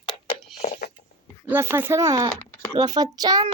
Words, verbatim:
Laf atana, laf atacaksın